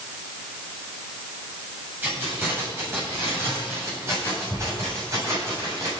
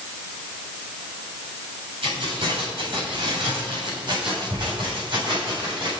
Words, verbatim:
(no speech)